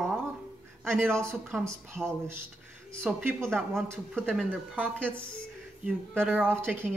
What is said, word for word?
and it also comes polished. So people that want to put them in their pockets, you're better off taking